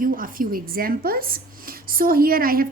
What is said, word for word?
you a few examples. So here I have